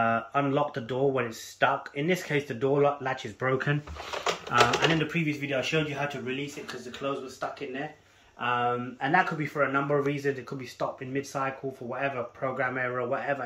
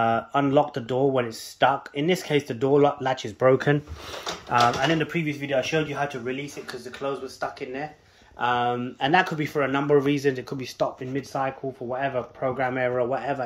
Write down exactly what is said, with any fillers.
uh, unlock the door when it's stuck. In this case, the door latch is broken. Um, and in the previous video, I showed you how to release it because the clothes were stuck in there. Um, and that could be for a number of reasons. It could be stopped in mid-cycle for whatever, program error or whatever.